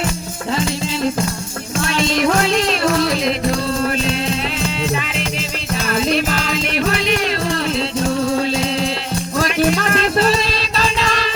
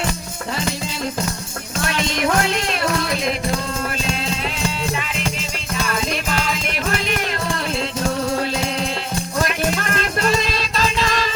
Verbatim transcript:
धरी देवी माली होली होली झूले धरी देवी डाली माली होली होली झूले ओ की मोती